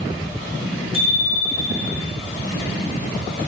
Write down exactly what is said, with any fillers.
(no speech)